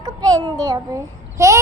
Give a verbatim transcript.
Kapı diyor bu. Hey.